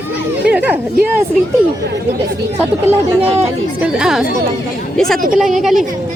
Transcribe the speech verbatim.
Dia kan? Dia seriti. Satu kelas dengan ah, dia satu kelas dengan Khalif.